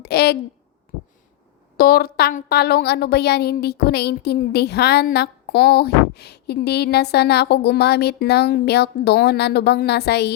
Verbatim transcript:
egg, tortang talong, ano ba yan? Hindi ko naintindihan. Nako, hindi na sana ako gumamit ng milk doon. Ano bang nasa